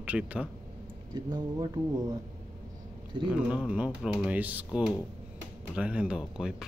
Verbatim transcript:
Trip था। कितना हुआ? टू हुआ, थ्री हुआ। नो नो प्रॉब्लम, इसको रहने दो, कोई